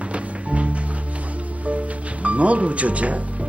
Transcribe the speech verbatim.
Ne oldu bu çocuğa?